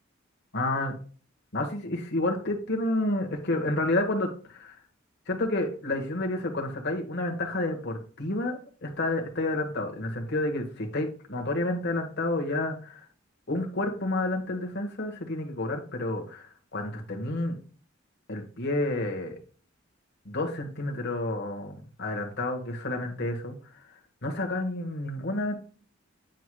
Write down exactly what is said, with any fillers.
Ah, no, sí, sí, sí, igual te- tiene. Es que en realidad cuando. Siento que la decisión debería ser cuando sacáis una ventaja deportiva, está, estáis adelantado. En el sentido de que si estáis notoriamente adelantados ya un cuerpo más adelante en defensa se tiene que cobrar, pero cuando tenéis el pie dos centímetros adelantado, que es solamente eso, no sacáis ninguna.